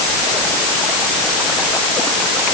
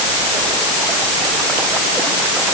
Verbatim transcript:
(no speech)